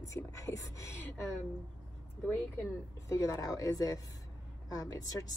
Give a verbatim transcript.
see my eyes. Um, the way you can figure that out is if um, it starts